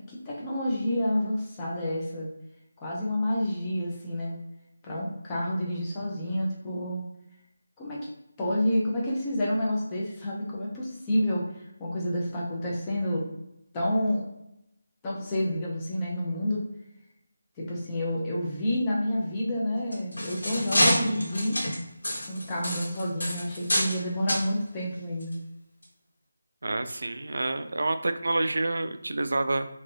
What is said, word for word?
Que tecnologia avançada é essa? Quase uma magia, assim, né? Para um carro dirigir sozinho, tipo, como é que pode, como é que eles fizeram um negócio desse, sabe? Como é possível uma coisa dessa estar acontecendo tão, tão cedo, digamos assim, né, no mundo? Tipo assim, eu, eu vi na minha vida, né? Eu tão jovem vi um carro andando sozinho, eu achei que ia demorar muito tempo ainda. É, sim, é, é uma tecnologia utilizada